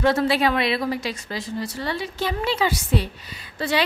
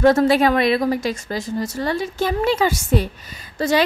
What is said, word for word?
প্রথম দেখে আমার এরকম একটা এক্সপ্রেশন হয়েছিল, লালির কেমনে কাটছে। তো যাই